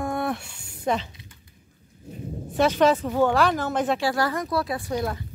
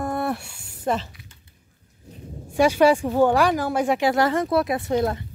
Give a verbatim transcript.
Nossa! Você acha que foi essa que voou lá? Não, mas aquela já arrancou aquela folha lá.